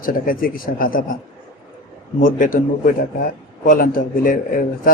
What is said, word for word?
টাকা চিকিৎসা ভাতা পান। মোট বেতন নব্বই টাকা, কল্যাণ তহবিলের